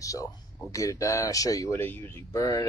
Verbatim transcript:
So we'll get it down, show you where they usually burn